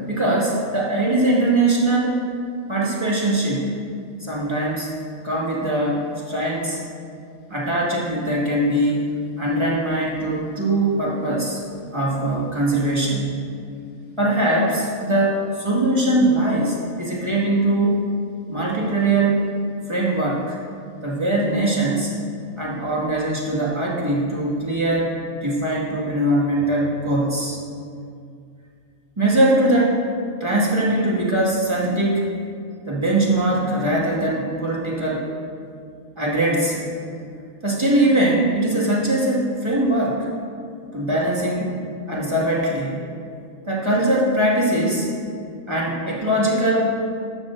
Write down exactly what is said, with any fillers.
because the aid is international participation ship sometimes come with the strengths attached with that can be undermined to true purpose of uh, conservation. Perhaps the solution lies is creating to multiplayer framework the where nations and organizations to the agree to clear defined environmental goals. Measure to the transparent to because scientific the benchmark rather than political aggregates. The still even it is a such as a framework to balancing observantly. The cultural practices and ecological